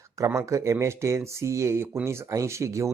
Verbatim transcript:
क्रमांक M S T N C ए एकोणीस ऐंशी घेऊन